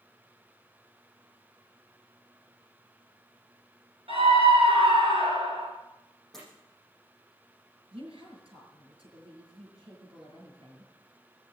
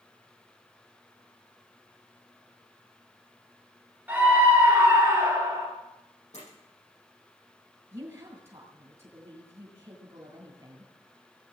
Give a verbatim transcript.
You have taught me to believe you capable of anything.